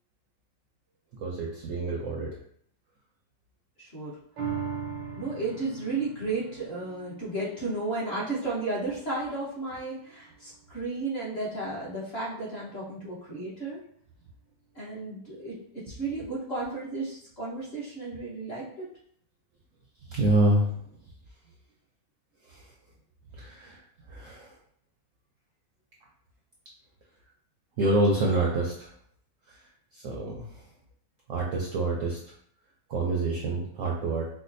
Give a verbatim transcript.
because it's being recorded. Sure. No, it is really great uh, to get to know an artist on the other side of my screen, and that uh, the fact that I'm talking to a creator, and it, it's really a good conversation, conversation, and really liked it. Yeah, you're also an artist. So, artist to artist conversation, art to art.